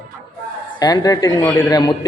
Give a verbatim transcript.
hand writing ನೋಡಿದರೆ ಮುತ್ತಿ